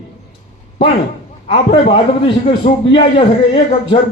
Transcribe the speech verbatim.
પણ આપણે ભારત બધી શિખર શું બીજા શકે એક અક્ષર